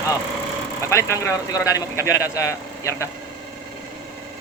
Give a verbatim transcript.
Oh, pagpalit lang siguro dali mo, ikabyo na daw sa yarda.